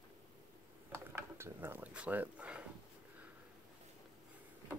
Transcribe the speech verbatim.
Did it not like flip?